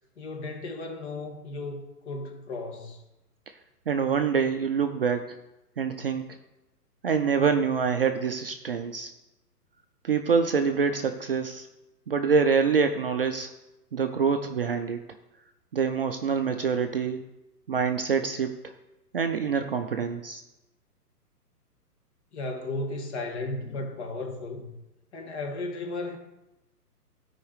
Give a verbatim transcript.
you didn't even know you could cross. And one day you look back and think, I never knew I had this strength. People celebrate success, but they rarely acknowledge the growth behind it, the emotional maturity, mindset shift, and inner confidence. Yeah, growth is silent but powerful, and every dreamer